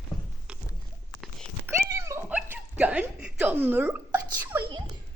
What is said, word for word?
Klima açıkken camları açmayın.